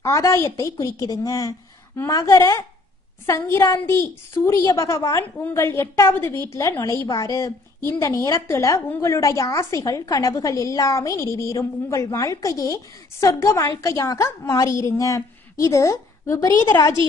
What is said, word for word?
ஆதாயத்தை குறிக்குதுங்க. மகர சங்கிராந்தி சூரிய பகவான் உங்கள் எட்டாவது வீட்டுல நுழைவாரு. இந்த நேரத்துல உங்களுடைய ஆசைகள் கனவுகள் எல்லாமே நிறைவேறும். உங்கள் வாழ்க்கையே சொர்க்க வாழ்க்கையாக மாறிடுங்க. இது விபரீத ராஜ